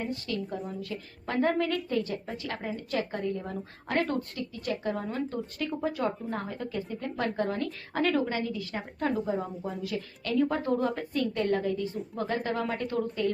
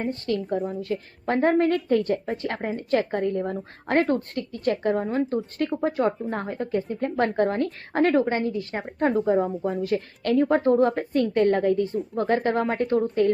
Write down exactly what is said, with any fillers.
એને સ્ટીમ કરવાનું છે. પંદર મિનિટ થઈ જાય પછી આપણે એને ચેક કરી લેવાનું અને ટૂથસ્ટિકથી ચેક કરવાનું. અને ટૂથસ્ટિક ઉપર ચોટતું ના હોય તો ગેસની ફ્લેમ બંધ કરવાની અને ઢોકળાની ડીશને આપણે ઠંડુ કરવા મૂકવાનું છે. એની ઉપર થોડું આપણે સિંગ તેલ લગાવી દઈશું. વઘાર કરવા માટે થોડું તેલ